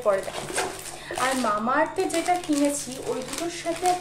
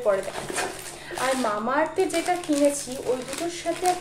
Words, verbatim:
পরে দেখ। আর মামা আর্থে যেটা কিনেছি ওই দুটোর সাথে